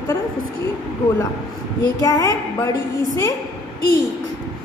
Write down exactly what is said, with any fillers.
तरफ उसकी गोला। ये क्या है? बड़ी ई से ईख।